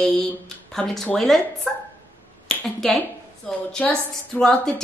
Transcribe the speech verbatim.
a public toilet. Okay, so just throughout the day